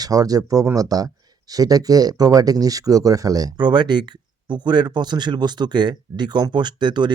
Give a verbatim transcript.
হওয়ার যে প্রবণতা সেটাকে প্রোবায়োটিক নিষ্ক্রিয় করে ফেলে। প্রোবায়োটিক পুকুরের পচনশীল বস্তুকে ডিকম্পোস্টে তৈরি